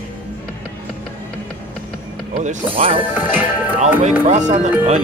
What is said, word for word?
Oh, there's some wild. All the way across on the onion.